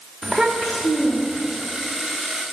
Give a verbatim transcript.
Puppy.